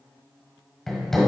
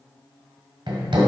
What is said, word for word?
(no speech)